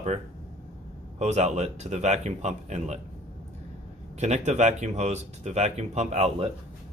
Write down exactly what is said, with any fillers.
hose outlet to the vacuum pump inlet. Connect the vacuum hose to the vacuum pump outlet